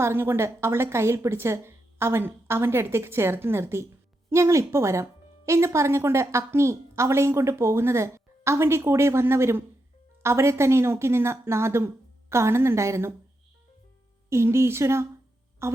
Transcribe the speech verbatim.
പറഞ്ഞുകൊണ്ട് അവളെ കയ്യിൽ പിടിച്ച് അവൻ അവൻ്റെ അടുത്തേക്ക് ചേർത്ത് നിർത്തി. ഞങ്ങൾ ഇപ്പോൾ വരാം എന്ന് പറഞ്ഞുകൊണ്ട് അഗ്നി അവളെയും കൊണ്ട് പോകുന്നത് അവൻ്റെ കൂടെ വന്നവരും അവരെ തന്നെ നോക്കി നിന്ന നാദും കാണുന്നുണ്ടായിരുന്നു. എൻ്റെ ഈശ്വര,